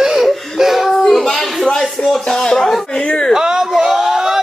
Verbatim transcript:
Rewind thrice more times. Thrice here. Oh, boy.